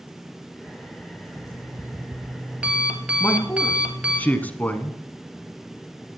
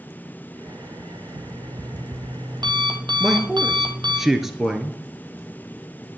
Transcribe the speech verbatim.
"My horse," she explained.